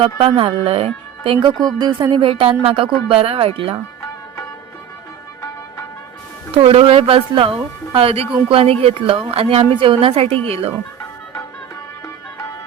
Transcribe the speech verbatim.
पप्पा मारलंय तेंका खूप दिवसांनी भेटान माका खूप बरं वाटलं. थोडं वेळ बसलो, हळदी कुंकू आणि घेतलो आणि आम्ही जेवणासाठी गेलो.